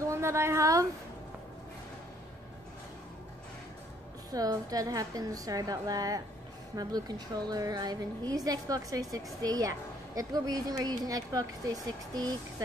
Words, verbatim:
The one that I have. So if that happens, sorry about that. My blue controller, I haven't used Xbox three sixty. Yeah, that's what we're using. We're using Xbox three sixty.